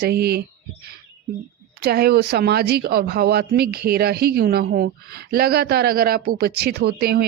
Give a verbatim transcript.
चाहिए, चाहे वो सामाजिक और भावात्मक घेरा ही क्यों ना हो। लगातार अगर आप उपेक्षित होते हुए